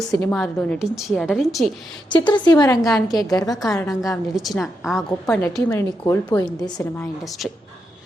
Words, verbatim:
సినిమాల్లో నటించి అడరించి చిత్రసీమ రంగానికే గర్వకారణంగా నిలిచిన ఆ గొప్ప నటీమణిని కోల్పోయింది సినిమా ఇండస్ట్రీ.